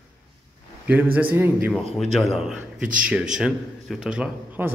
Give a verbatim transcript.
Birimiz esa yangi demoqqa joylarni bitishga uchun yurtdoshlar hozir